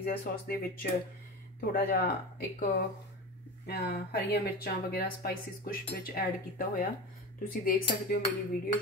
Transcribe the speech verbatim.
Pizza sauce ਦੇ ਵਿੱਚ ਥੋੜਾ ਜਿਹਾ ਇੱਕ ਹਰੀਆਂ ਮਿਰਚਾਂ ਵਗੈਰਾ ਸਪਾਈਸਿਸ ਕੁਝ ਵਿੱਚ ਐਡ ਕੀਤਾ ਹੋਇਆ। ਤੁਸੀਂ ਦੇਖ ਸਕਦੇ ਹੋ ਮੇਰੀ ਵੀਡੀਓ